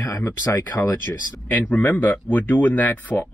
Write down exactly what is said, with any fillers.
I'm a psychologist. And remember, we're doing that for